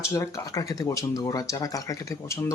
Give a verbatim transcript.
যারা কাঁকড়া খেতে পছন্দ করো, আর যারা কাঁকড়া খেতে পছন্দ